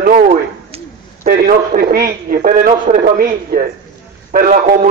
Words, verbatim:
noi, per i nostri figli, per le nostre famiglie, per la comunità.